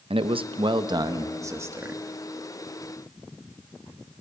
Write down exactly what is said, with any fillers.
And it was well done, sister.